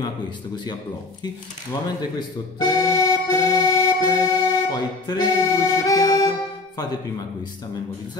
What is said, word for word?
questo, così a blocchi, nuovamente questo tre, tre, tre, poi tre, due cerchiate, fate prima questa, memorizzate.